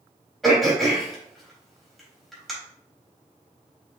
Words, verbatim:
(no speech)